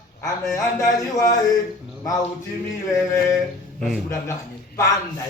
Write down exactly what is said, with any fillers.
ameandaliwa mauti milele. Usidanganye, panda